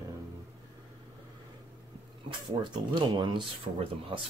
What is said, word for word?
And for the little ones, for where the MOSFET